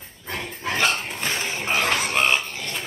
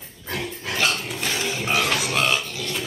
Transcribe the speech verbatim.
(no speech)